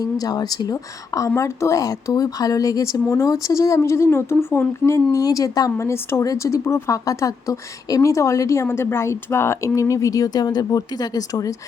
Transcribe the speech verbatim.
যাওয়ার ছিল। আমার তো এতই ভালো লেগেছে, মনে হচ্ছে যে আমি যদি নতুন ফোন কিনে নিয়ে যেতাম, মানে স্টোরেজ যদি পুরো ফাঁকা থাকতো। এমনিতে অলরেডি আমাদের ব্রাইট বা এমনি এমনি ভিডিওতে আমাদের ভর্তি থাকে স্টোরেজ,